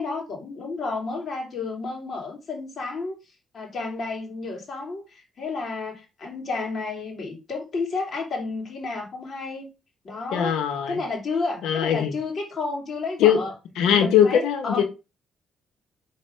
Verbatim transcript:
Nó cũng đúng rồi, mới ra trường mơn mởn, xinh xắn, à, tràn đầy nhựa sống. Thế là anh chàng này bị trúng tiếng sét ái tình khi nào không hay. Đó, cái Trời này là chưa, cái này là ơi! chưa kết hôn, chưa lấy Chưa vợ, à, chưa kết hôn, chưa ờ.